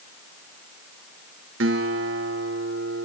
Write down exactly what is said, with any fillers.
(no speech)